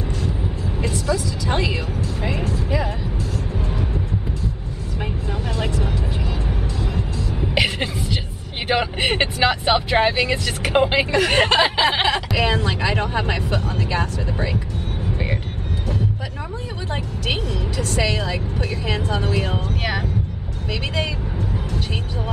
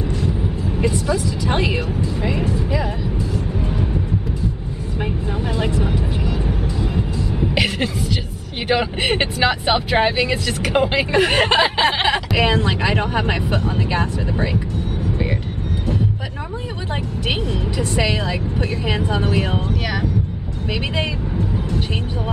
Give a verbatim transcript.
It's supposed to tell you. Right? Yeah. Is my, no, my leg's not touching it. It's just, you don't, it's not self-driving, it's just going. And like, I don't have my foot on the gas or the brake. Weird. But normally it would like ding to say like, put your hands on the wheel. Yeah. Maybe they changed the law.